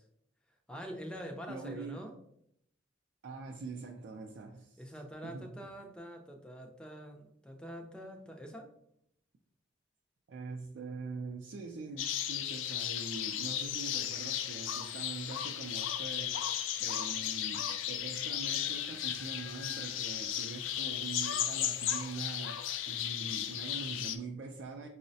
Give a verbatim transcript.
Ah, es la de Lo Parasite, vi. ¿no? Ah, sí, exacto, esa. Esa ta ta ta ta ta ta ta ta ta ta ta. ¿Esa? Este, sí, sí, sí es esa. Y no sé si recuerdas que justamente hace como este, em, e- esta mezcla, esta fusión, ¿no? Entre que tienes como un metal así, una, un- una composición muy pesada